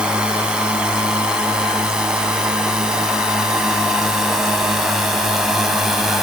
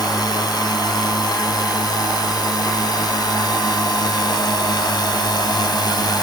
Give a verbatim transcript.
(no speech)